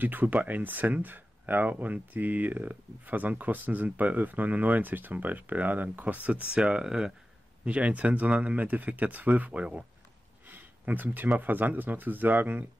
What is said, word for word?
die tut bei ein Cent, ja, und die Versandkosten sind bei elf neunundneunzig zum Beispiel, ja, dann kostet es ja äh, nicht ein Cent, sondern im Endeffekt ja zwölf Euro. Und zum Thema Versand ist noch zu sagen,